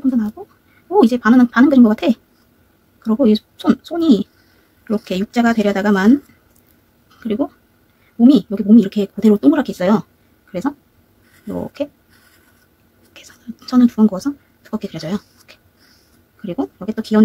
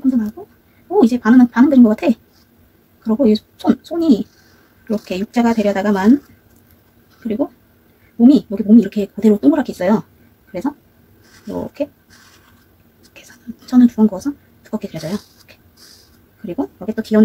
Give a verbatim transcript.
솜솜하고, 오 이제 반은 반은 그린 것 같아. 그리고 이 손 손이 이렇게 육자가 되려다가만, 그리고 몸이 여기 몸이 이렇게 그대로 동그랗게 있어요. 그래서 이렇게 이렇게 해서 선을 두 번 그어서 두껍게 그려줘요. 이렇게. 그리고 여기 또 귀여운